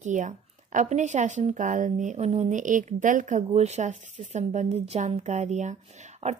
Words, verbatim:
किया। अपने शासनकाल में उन्होंने एक दल खगोल शास्त्र से संबंधित जानकारियाँ और